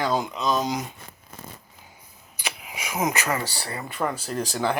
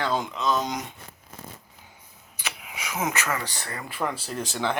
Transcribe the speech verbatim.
Um, what I'm trying to say, I'm trying to say this, and I